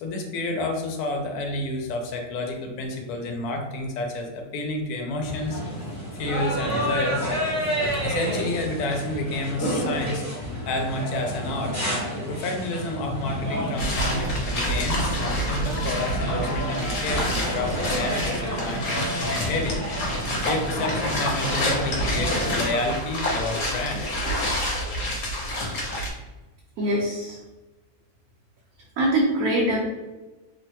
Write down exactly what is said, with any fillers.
So, this period also saw the early use of psychological principles in marketing, such as appealing to emotions, fears, and desires. Essentially, advertising became a science as much as an art. The professionalism of marketing transformed into games, simple products, and ultimately creative graphic realities of and behavior. Gave the central message directly created the reality of our brand. Yes, and the great